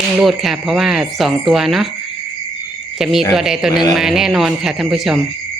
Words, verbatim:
วิ่งรูดค่ะเพราะว่าสองตัวเนาะจะมีตัวใดตัวหนึ่งมาแน่นอนค่ะท่านผู้ชม